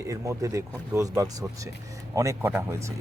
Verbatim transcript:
এর মধ্যে দেখুন রোজ বাক্স হচ্ছে, অনেক কটা হয়েছে।